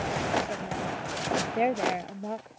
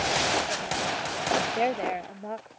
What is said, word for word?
They're there. I'm not